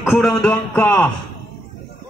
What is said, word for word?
kurang dua angka.